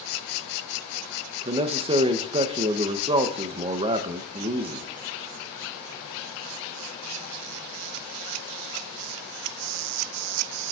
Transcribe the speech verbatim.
The necessary inspection of the results is more rapid and easy.